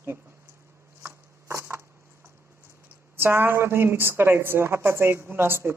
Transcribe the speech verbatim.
चांगलं दही मिक्स करायचं. हाताचा एक गुण असते